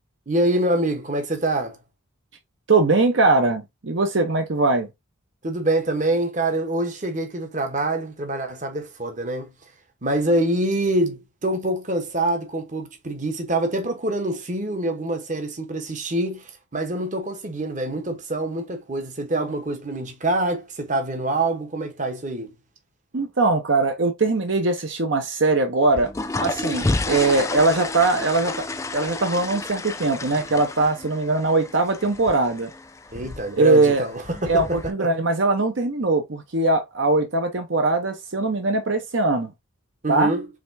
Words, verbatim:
E aí, meu amigo, como é que você tá? Tô bem, cara. E você, como é que vai? Tudo bem também? Cara, eu hoje cheguei aqui do trabalho, trabalhar sábado é foda, né? Mas aí tô um pouco cansado, com um pouco de preguiça e tava até procurando um filme, alguma série assim pra assistir, mas eu não tô conseguindo, velho. Muita opção, muita coisa. Você tem alguma coisa pra me indicar? Que você tá vendo algo? Como é que tá isso aí? Então, cara, eu terminei de assistir uma série agora. Assim, é, ela já tá, ela já tá, ela já tá rolando há um certo tempo, né? Que ela tá, se eu não me engano, na oitava temporada. Eita, grande então. É, é um pouquinho grande, mas ela não terminou, porque a, a oitava temporada, se eu não me engano, é para esse ano, tá? Uhum.